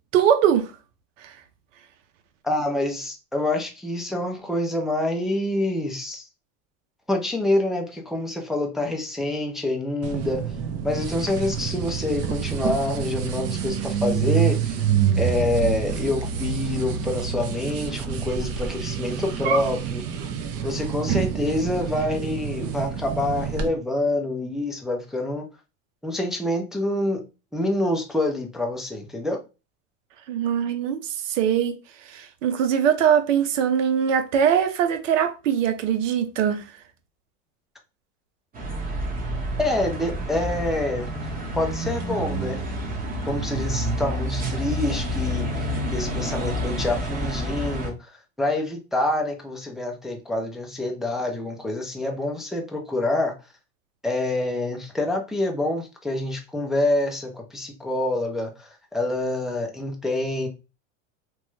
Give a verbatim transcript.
Tudo? Ah, mas eu acho que isso é uma coisa mais rotineira, né? Porque como você falou, tá recente ainda. Mas eu tenho certeza que se você continuar arranjando novas coisas para fazer, é, e ocu- e ocupando a sua mente com coisas para crescimento próprio, você com certeza vai, vai acabar relevando isso, vai ficando um sentimento minúsculo ali para você, entendeu? Ai, não sei. Inclusive, eu tava pensando em até fazer terapia, acredita? É, de- é, pode ser bom, né? Como você disse, está muito triste, que esse pensamento vem te afligindo, para evitar, né, que você venha a ter quadro de ansiedade, alguma coisa assim, é bom você procurar. É, terapia é bom, porque a gente conversa com a psicóloga, ela entende.